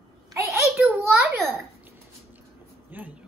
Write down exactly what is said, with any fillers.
I ate the water. Yeah.